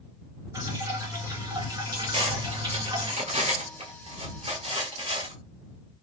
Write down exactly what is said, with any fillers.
(no speech)